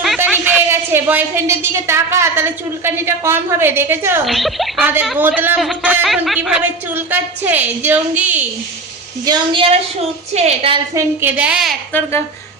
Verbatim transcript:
চুলকানি পেয়ে গেছে, বয়ফ্রেন্ডের দিকে তাকা, তাহলে চুলকানিটা কম হবে। দেখেছো আমাদের বোতলা ভূত এখন কিভাবে চুলকাচ্ছে, জঙ্গি জঙ্গি আবার শুকছে গার্লফ্রেন্ডকে। দেখ তোর